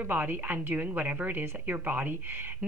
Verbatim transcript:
body and doing whatever it is that your body